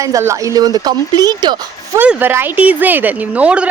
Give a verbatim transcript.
ಅಲ್ಲ, ಇಲ್ಲಿ ಒಂದು ಕಂಪ್ಲೀಟ್ ಫುಲ್ ವೆರೈಟೀಸೇ ಇದೆ. ನೀವು ನೋಡಿದ್ರೆ